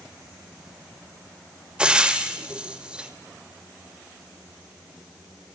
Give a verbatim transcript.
(no speech)